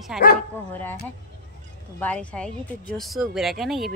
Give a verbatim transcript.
शादी को हो रहा है तो बारिश आएगी तो जो सूख भी रखा है ना ये